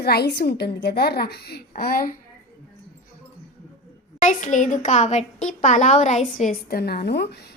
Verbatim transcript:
Rice ఉంటుంది కదా, rice లేదు కాబట్టి పలావ్ రైస్ వేస్తున్నాను.